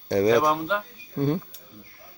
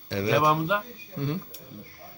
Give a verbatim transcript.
Evet. Devamında hı hı.